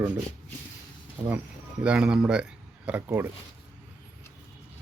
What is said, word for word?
ഉണ്ട്. അപ്പം ഇതാണ് നമ്മുടെ റെക്കോർഡ്.